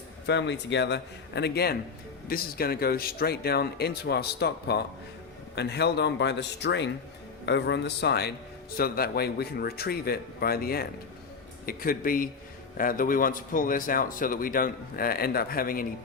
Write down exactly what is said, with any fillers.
firmly together, and again this is going to go straight down into our stock pot and held on by the string over on the side, so that, that way we can retrieve it by the end. It could be uh, that we want to pull this out so that we don't uh, end up having any